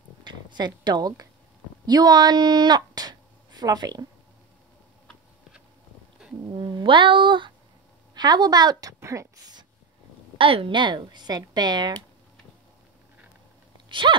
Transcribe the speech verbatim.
said Dog. You are not Fluffy. Well, how about Prince? Oh no, said Bear. Chap!